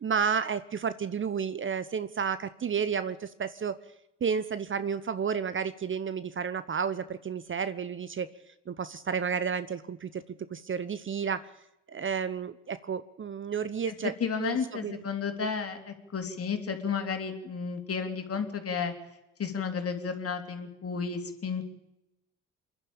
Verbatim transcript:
ma è più forte di lui, ehm, senza cattiveria molto spesso pensa di farmi un favore, magari chiedendomi di fare una pausa perché mi serve. Lui dice: "Non posso stare magari davanti al computer tutte queste ore di fila." Ehm, ecco, mhmm, non ries cioè non so Effettivamente ben secondo te è così? Cioè tu magari, mhmm, ti rendi conto che ci sono delle giornate in cui spin